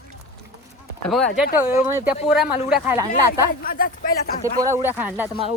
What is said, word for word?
बघा जेठो त्या पोरा मला उड्या खायला आणला आता ते पोरा उड्या खायला आणला तर मला